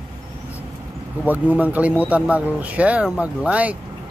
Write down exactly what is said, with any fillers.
Huwag nyo mang kalimutan mag-share, mag-like,